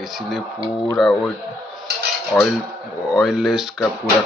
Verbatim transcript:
इसलिए पूरा oil oilless का पूरा